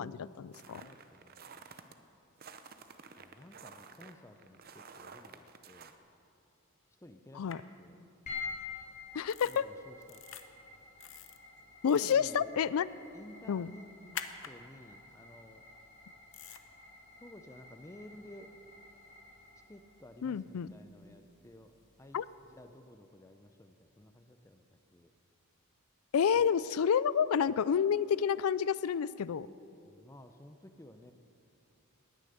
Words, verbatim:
感じだったんですか？なんかコンサートに結構やるのって一人行けなくて、募集した。え、な、インターネットに、あの当時はなんかメールでチケットありますみたいなのをやってよ、はい、じゃあどこどこで会いましょうみたいな、そんな感じだったような気がする。えー、でもそれの方がなんか運命的な感じがするんですけど。まあその時はね、